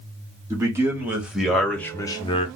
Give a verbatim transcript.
To begin with, the Irish missionary